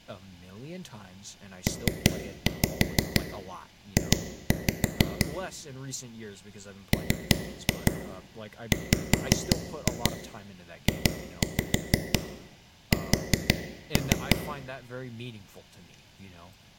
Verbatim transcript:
a million times, and I still play it, like, a lot, you know? Uh, less in recent years, because I've been playing other things, but, uh, like, I, I still put a lot of time into that game, you know? Uh, and I find that very meaningful to me, you know?